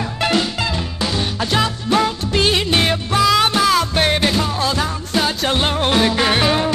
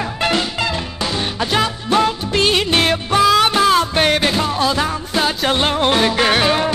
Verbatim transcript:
I just want to be nearby my baby, 'cause I'm such a lonely girl.